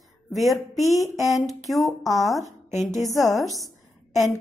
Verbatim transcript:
where P and Q are integers and